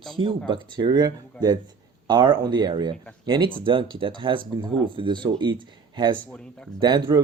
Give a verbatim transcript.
kill bacteria that are on the area. And it's dung that has been hoofed, so it has dandruff